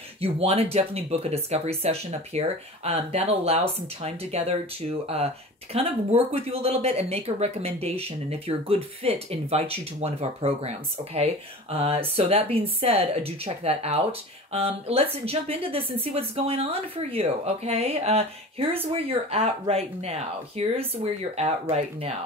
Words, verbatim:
You want to definitely book a discovery session up here. Um, that allows some time together to, uh, to kind of work with you a little bit and make a recommendation. And if you're a good fit, invite you to one of our programs, okay? Uh, so that being said, uh, do check that out. Um, let's jump into this and see what's going on for you, okay? Uh, here's where you're at right now. Here's where you're at right now.